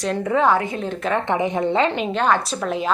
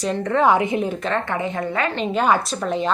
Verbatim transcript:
சென்று அருகில் இருக்கிற கடைகளில் நீங்கள் அச்சுப்பலையாக